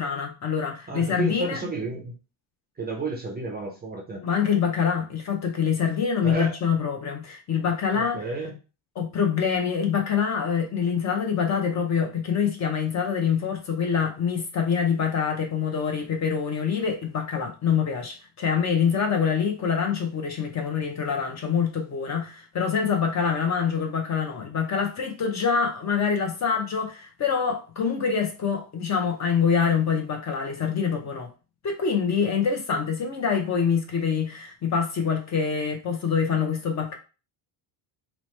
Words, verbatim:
Nana. Allora, le Ah, addirittura so sardine, che, che da voi le sardine vanno forte. ma anche il baccalà. Il fatto è che le sardine non mi Eh, piacciono proprio. Il ok. baccalà ho problemi. Il baccalà eh, nell'insalata di patate proprio, perché noi si chiama insalata di rinforzo, quella mista piena di patate, pomodori, peperoni, olive, il baccalà non mi piace. Cioè a me l'insalata quella lì con l'arancio pure ci mettiamo noi dentro l'arancio, molto buona, però senza baccalà me la mangio, col baccalà no. Il baccalà fritto già magari l'assaggio, però comunque riesco, diciamo, a ingoiare un po' di baccalà, le sardine proprio no. E quindi è interessante, se mi dai poi mi scrivi, mi passi qualche posto dove fanno questo baccalà.